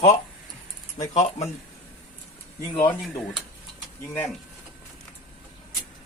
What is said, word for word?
เคาะไม่เคาะมันยิ่งร้อนยิ่งดูดยิ่งแน่น